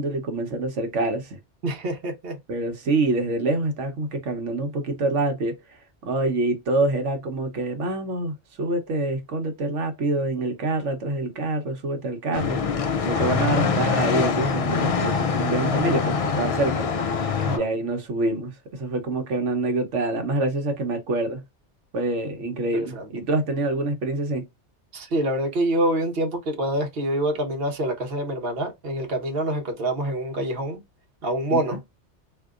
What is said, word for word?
y comenzando a acercarse. Pero sí, desde lejos estaba como que caminando un poquito rápido. Oye, y todos era como que, vamos, súbete, escóndete rápido en el carro, atrás del carro, súbete al carro. Que te van a agarrar ahí, así. Yo mi familia, porque estaba cerca. Y ahí nos subimos. Eso fue como que una anécdota la más graciosa que me acuerdo. Fue increíble. ¿Y Interesante. tú has tenido alguna experiencia así? Sí, la verdad que yo hubo un tiempo que cada vez que yo iba camino hacia la casa de mi hermana, en el camino nos encontrábamos en un callejón a un Ya. mono.